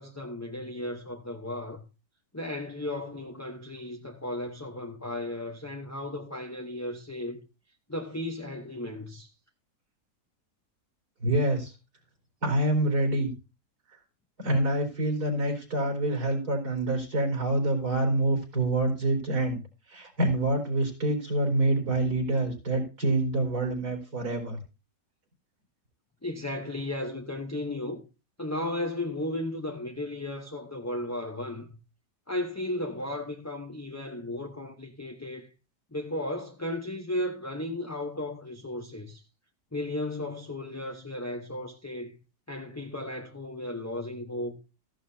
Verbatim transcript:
the middle years of the war, the entry of new countries, the collapse of empires, and how the final years shaped the peace agreements. Yes, I am ready. And I feel the next hour will help us understand how the war moved towards its end and what mistakes were made by leaders that changed the world map forever. Exactly as we continue. Now, as we move into the middle years of the World War One, I feel the war become even more complicated because countries were running out of resources. Millions of soldiers were exhausted, and people at home were losing hope.